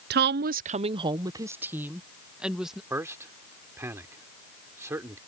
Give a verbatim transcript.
Tom was coming home with his team and was... First, panic. Certainty.